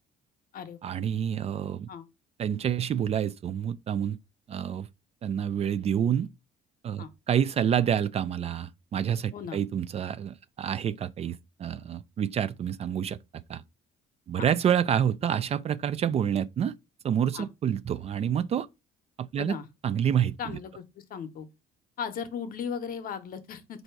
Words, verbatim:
अरे वाह! आणि अ, हां, त्यांच्याशी बोलायचो मुद्दामून अ, त्यांना वेळ देऊन अ, हां. "काही सल्ला द्याल का मला? हो माझ्यासाठी ना. काही तुमचा अ, आहे का काही अ, विचार तुम्ही सांगू शकता का?" हां, बऱ्याच वेळा काय होतं अशा प्रकारच्या बोलण्यातनं समोरचा हां. खुलतो आणि मग तो हो आपल्याला ना. चांगली माहिती चांगल्या देतो. गोष्टी सांगतो. हां, जर रूडली वगैरे वागलं तर